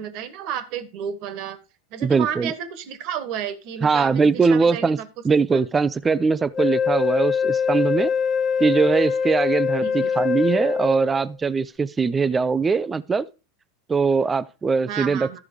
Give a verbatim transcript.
बताई ना वहाँ पे ग्लोब वाला। अच्छा, तो वहाँ पे बिल्कुल। ऐसा कुछ लिखा हुआ है कि मतलब हाँ, इस बिल्कुल दिशा में वो जाएंगे तो संस, आपको बिल्कुल सफलता। संस्कृत में सब कुछ लिखा हुआ है उस स्तंभ में, कि जो है इसके आगे जी धरती जी जी। खाली है, और आप जब इसके सीधे जाओगे मतलब, तो आप अ, हाँ सीधे हाँ हाँ।